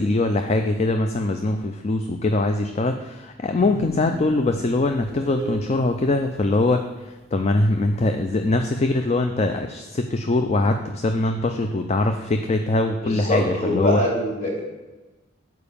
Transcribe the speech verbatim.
ليه ولا حاجة كده مثلًا مزنوق في فلوس وكده وعايز يشتغل، آآ ممكن ساعات تقول له، بس اللي هو إنك تفضل تنشرها وكده، فاللي هو طب ما أنا ما أنت ز نفس فكرة اللي هو أنت ست شهور وقعدت بسبب إنها انتشرت وتعرف فكرتها وكل حاجة، بالضبط، فاللي هو وبقى ال